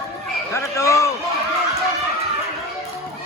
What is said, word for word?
Satu.